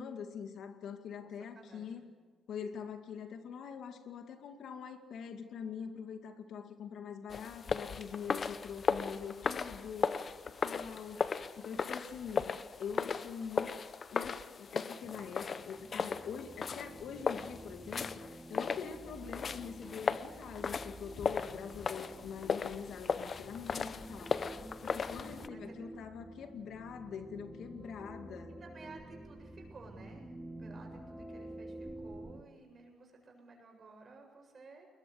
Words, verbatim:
assim, sabe, tanto que ele Pô, até aqui, sacanagem. quando ele estava aqui, ele até falou: "Ah, eu acho que eu vou até comprar um iPad pra mim, aproveitar que eu tô aqui, comprar mais barato, já que os meus eu trouxe no YouTube, tal". Então, tipo assim, eu fico muito é porque na época, eu hoje até hoje em dia, por exemplo, eu não teria problema em receber ele em casa, porque eu tô, graças a Deus, mais organizada financeiramente e tal. Só que quando ele esteve Mas aqui, eu ele estava quebrada, entendeu? Quebrada. E também a atitude ficou, né? Pela atitude que ele fez ficou, e mesmo você estando melhor agora, você